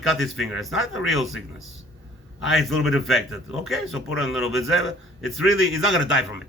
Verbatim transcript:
cut his finger. It's not a real sickness. Ah, it's a little bit infected. Okay, so put on a little bit. It's really, he's not going to die from it.